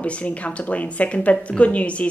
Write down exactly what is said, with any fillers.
We're sitting comfortably in second, but the good news is